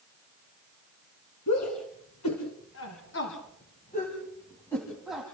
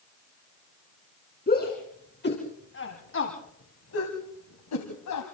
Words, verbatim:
(no speech)